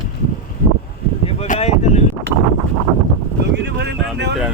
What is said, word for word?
हे बघा इथं नवीन